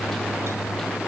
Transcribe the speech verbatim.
(no speech)